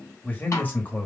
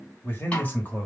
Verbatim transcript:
Within this enclosure